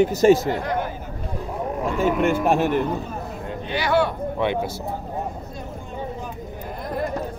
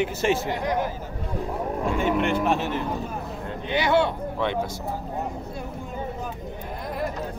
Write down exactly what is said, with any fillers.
que seiscentos. Não tem preço para vender, viu? Erro! Olha aí, pessoal.